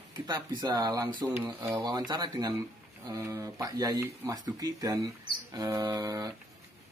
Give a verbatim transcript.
kita bisa langsung uh, wawancara dengan uh, Pak Yai Mas Duki dan uh,